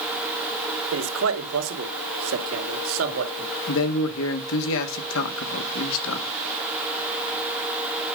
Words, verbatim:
It is quite impossible, said Campbell, somewhat. Then we'll hear enthusiastic talk about free stuff.